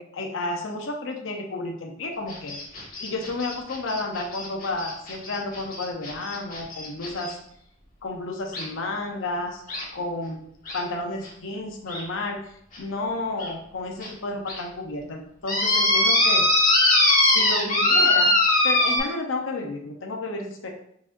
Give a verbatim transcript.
Ay, a hace mucho frío, tú tienes que cubrirte el pie como quiera. Y yo estoy muy acostumbrada a andar con ropa, siempre ando con ropa de verano, con blusas, con blusas sin mangas, con pantalones jeans normal, no con ese tipo de ropa tan cubierta. Entonces entiendo que si lo viviera, te- realmente tengo que vivirlo, tengo que vivir esa experiencia.